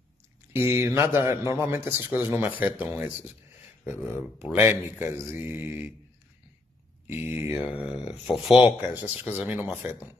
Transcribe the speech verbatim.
E nada, normalmente essas coisas não me afetam, essas uh, polémicas e, e uh, fofocas, essas coisas a mim não me afetam.